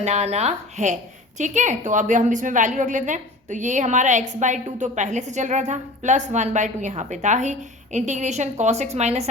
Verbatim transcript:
बनाना है। ठीक है, तो अब हम इसमें वैल्यू रख लेते हैं। तो ये हमारा x बाई टू तो पहले से चल रहा था, प्लस वन बाई टू यहाँ पे था ही, इंटीग्रेशन कॉस एक्स माइनस